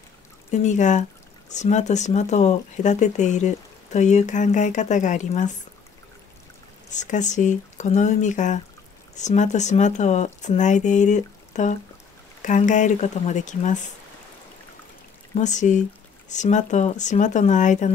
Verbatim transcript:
海が島と島とを隔てているという考え方があります。しかし、この海が島と島とをつないでいると考えることもできます。もし、島と島との間の